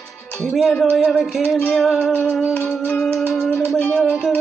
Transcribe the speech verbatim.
Y viendo ya pequeña, la mañana